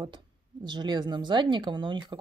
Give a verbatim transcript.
вот с железным задником, но у них как